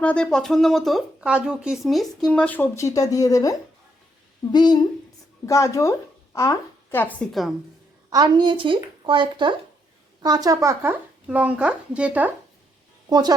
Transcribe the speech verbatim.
আপনাদের পছন্দ মতো কাজু কিশমিশ কিংবা সবজিটা দিয়ে দেবেন, বিনস, গাজর আর ক্যাপসিকাম। আর নিয়েছি কয়েকটা কাঁচা পাকা লঙ্কা, যেটা কোঁচা